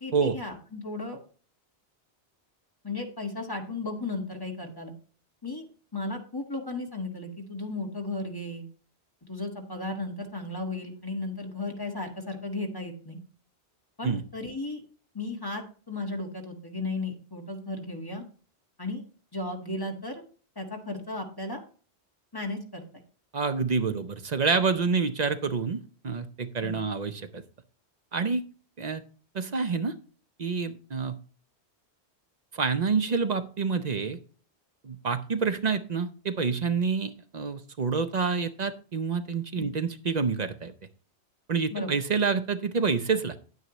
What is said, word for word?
की हो. ठीक आहे आपण थोडं म्हणजे पैसा साठवून बघू नंतर काही करता आलं. मी मला खूप लोकांनी सांगितलेलं, की "तुझं मोठं घर घे. तुझा पगार नंतर चांगला होईल आणि नंतर घर काय सारखं-सारखं घेता येत नाही." पण हं. तरीही मी हाच माझ्या डोक्यात होतं, की नाही, नाही छोटंच घर घेऊया आणि जॉब गेला तर त्याचा खर्च आपल्याला मॅनेज करता येईल. अगदी बरोबर. सगळ्या बाजूंनी विचार करून अ, ते करणं हो. आवश्यक असतं. आणि अ, कसं आहे ना, की अ, फायनान्शियल बाबतीमध्ये बाकी प्रश्न आहेत ना, ते पैशांनी अ, सोडवता येतात किंवा त्यांची इंटेन्सिटी कमी करता येते. पण जिथे बरोबर. पैसे लागतात तिथे पैसेच लागतात.